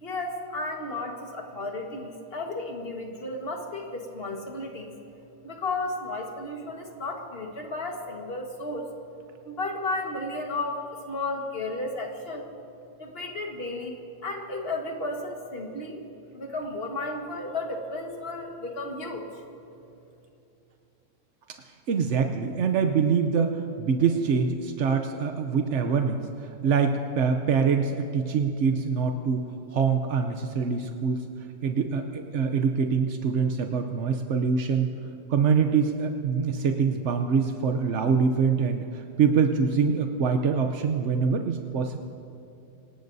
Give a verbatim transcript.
Yes, and not just authorities. Every individual must take responsibilities because noise pollution is not created by a single source but by millions of small careless action repeated daily, and if every person simply become more mindful the difference will become huge. Exactly, and I believe the biggest change starts uh, with awareness, like pa- parents teaching kids not to honk unnecessarily, schools edu- uh, uh, educating students about noise pollution, communities uh, mm, setting boundaries for a loud event, and people choosing a quieter option whenever it's possible.